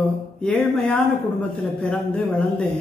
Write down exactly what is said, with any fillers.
ஏழ்மையான குடும்பத்தில் பிறந்து வளர்ந்தேன்.